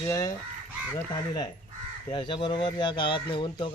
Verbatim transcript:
रथ आलेला आहे त्याच्याबरोबर या गावात नेऊन तो